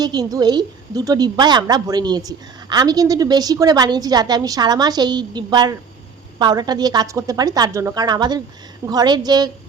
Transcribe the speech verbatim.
কিন্তু এই দুটো ডিব্বায় আমরা ভরে নিয়েছি। আমি কিন্তু একটু বেশি করে বানিয়েছি যাতে আমি সারা মাস এই ডিব্বার পাউডারটা দিয়ে কাজ করতে পারি, তার জন্য। কারণ আমাদের ঘরের যে